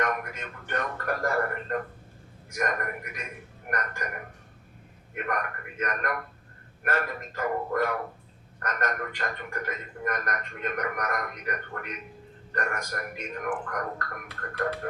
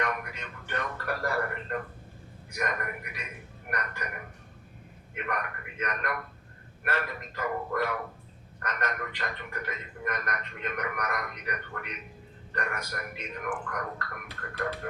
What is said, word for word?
ያው እንግዲህ ጉዳዩ ቀላል አይደለም። እግዚአብሔር እንግዲህ እናንተንም ይባርክ ብያለሁ። እና እንደሚታወቀው ያው አንዳንዶቻችሁም ተጠይቁኛላችሁ የምርመራው ሂደት ወዴት ደረሰ፣ እንዴት ነው ከሩቅም ከቅርብ